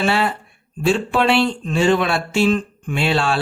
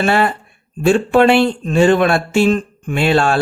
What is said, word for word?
விற்பனை நிறுவனத்தின் மேலாளர்.